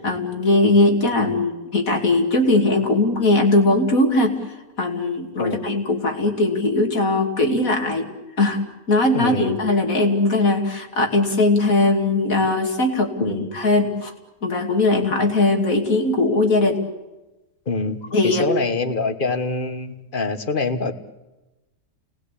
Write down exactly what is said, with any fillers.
Ờm, nghe nghe chắc là hiện tại thì trước tiên thì em cũng nghe anh tư vấn trước ha. Ờm, Rồi chắc là em cũng phải tìm hiểu cho kỹ lại. Ờ, nói nói gì có Ừ. thể là để em có thể là ờ, em xem thêm, ờ, xác thực thêm, và cũng như là em hỏi thêm về ý kiến của gia đình. Ừ. Thì Thì số này em gọi cho anh, à số này em gọi